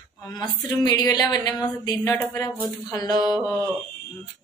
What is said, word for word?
mushroom मिलगला मैंने मो दिन टा पूरा बहुत भल